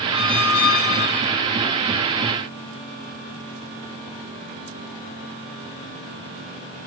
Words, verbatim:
(no speech)